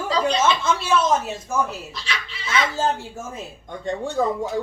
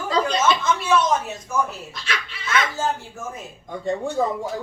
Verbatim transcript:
Okay. I'm, I'm your audience. Go ahead. I love you. Go ahead. Okay, we're gonna.